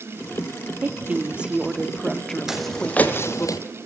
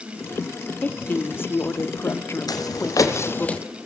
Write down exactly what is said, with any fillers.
It means he ordered peremptorily, pointing to the book.